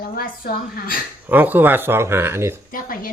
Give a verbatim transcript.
แล้วว่าสองหาอ๋อคือว่าสองหาอันนี้